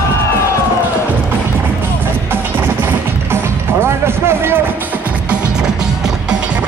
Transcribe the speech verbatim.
All right, let's go, Leo.